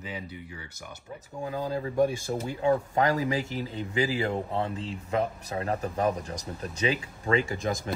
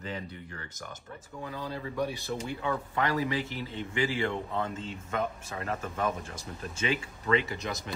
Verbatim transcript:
then do your exhaust brake. What's going on, everybody? So we are finally making a video on the, sorry, not the valve adjustment, the Jake brake adjustment